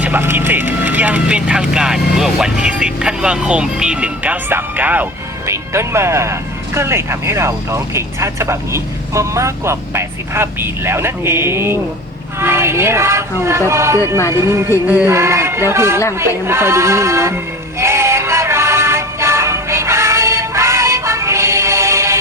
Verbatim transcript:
ฉบับพิเศษอย่างเป็นทางการเมื่อวันที่สิบธันวาคมปีหนึ่งเก้าสามเก้าเป็นต้นมาก็เลยทำให้เราร้องเพลงชาติฉบับนี้มามากกว่าแปดสิบห้าปีแล้วนั่นเองเนี่ยเขาแบบเกิดมาได้ยินเพลงนี้เลยนะแล้วเพลงหลังไปยังไม่ค่อยได้ยินนะ